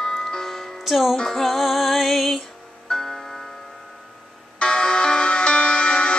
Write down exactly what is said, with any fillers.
Don't cry.